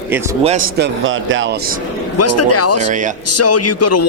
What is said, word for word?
It's west of uh, Dallas. West of Dallas. Area. So you go to